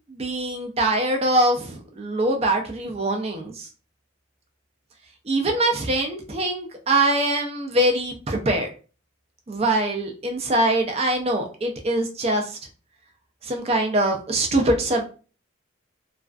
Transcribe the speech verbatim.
being tired of low battery warnings. Even my friend think I am very prepared, while inside I know it is just some kind of stupid sub.